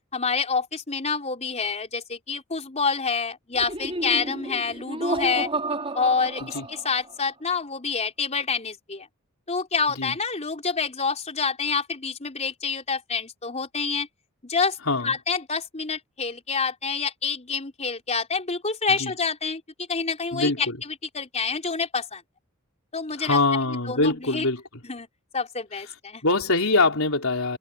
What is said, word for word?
हमारे ऑफिस में ना वो भी है, जैसे कि फुटबॉल है या फिर कैरम है, लूडो है और जी, इसके साथ-साथ ना वो भी है, टेबल टेनिस भी है। तो क्या होता है जी। ना, लोग जब एग्ज़ॉस्ट हो जाते हैं या फिर बीच में ब्रेक चाहिए होता है, फ्रेंड्स तो होते ही हैं। जस्ट हाँ, जाते हैं, दस मिनट खेल के आते हैं या एक गेम खेल के आते हैं, बिल्कुल फ्रेश हो जी, जाते हैं क्योंकि कहीं न कहीं वो एक बिल्कुल। एक्टिविटी करके आए हैं जो उन्हें पसंद है। तो मुझे लगता है कि हाँ, दोनों बिल्कुल, ब्रेक बिल्कुल। सबसे बेस्ट है। बहुत सही आपने बताया।